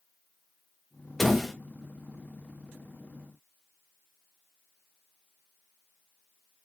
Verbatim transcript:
(no speech)